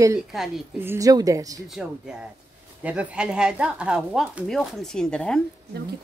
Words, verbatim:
الكاليتي الجودات الجودات دابا بحال هذا ها هو مية وخمسين درهم.